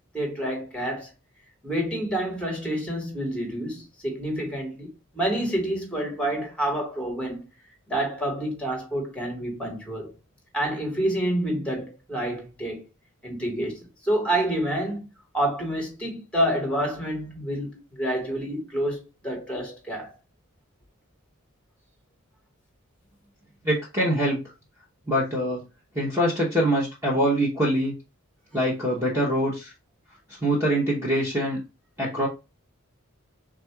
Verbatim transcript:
they track cabs. Waiting time frustrations will reduce significantly. Many cities worldwide have a proven that public transport can be punctual and efficient with the right tech integration. So I remain optimistic the advancement will gradually close the trust gap. Tech can help, but uh, infrastructure must evolve equally, like uh, better roads, smoother integration across